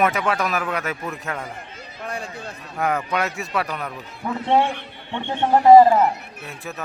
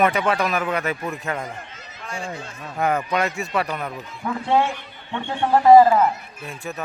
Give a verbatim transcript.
मोठ्या पाठवणार बघ आता पूर खेळायला. हा पळायतीच पाठवणार बघ. त्यांच्या